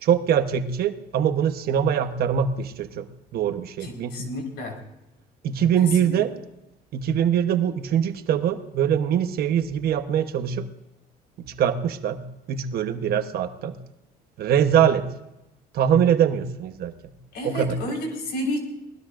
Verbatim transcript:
Çok gerçekçi ama bunu sinemaya aktarmak da işte çok doğru bir şey. Kesinlikle. iki bin birde Kesinlikle. iki bin birde bu üçüncü kitabı böyle mini series gibi yapmaya çalışıp çıkartmışlar. üç bölüm birer saatten. Rezalet. Tahammül edemiyorsun izlerken. O Evet, kadar öyle kötü. bir seri